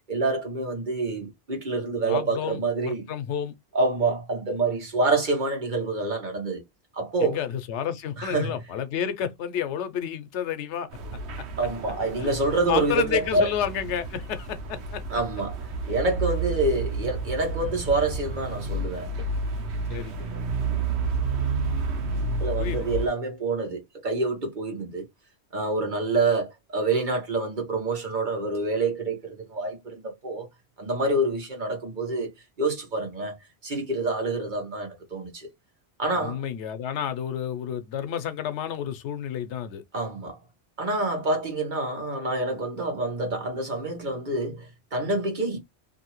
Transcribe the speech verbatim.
எல்லாருக்குமே வந்து வீட்ல இருந்து வேலை பார்க்குற லாக்டவுன், மாதிரி வொர்க் ஃப்ரம் ஹோம். ஆமா. அந்த மாரி சுவாரஸ்யமான நிகழ்வுகள்லாம் நடந்தது. அப்போ ஏங்க அது சுவாரஸ்யமானதுங்களா? பல பேருக்கு அது வந்து எவ்வளோ பெரிய இம்சை தெரியுமா? ஆமா. அது நீங்க சொல்றது ஒரு பாத்திரம் விதத்துல தேய்க்க சொல்லுவாங்கங்க. ஆமா. எனக்கு வந்து எ எனக்கு வந்து சுவாரஸ்யம் தான் நான் சொல்லுவேன். சரி. அதுல புரியுது. வந்தது எல்லாமே போனது. கைய விட்டு போயிருந்தது. அ ஒரு நல்ல அ வெளிநாட்ல வந்து புரமோஷனோட ஒரு வேலை கிடைக்கிறதுக்கு வாய்ப்பு இருந்தப்போ, அந்த மாரி ஒரு விஷயம் நடக்கும்போது யோசிச்சு பாருங்களேன். சிரிக்கிறதா, அழுகிறதான்னு தான் எனக்கு தோணுச்சு. ஆனா உண்மைங்க. அது ஆனா அது ஒரு ஒரு தர்ம சங்கடமான ஒரு சூழ்நிலை தான் அது. ஆமா. ஆனா பார்த்தீங்கன்னா, நான் எனக்கு வந்து அப்ப அந்த ட அந்த சமயத்துல வந்து தன்னம்பிக்கை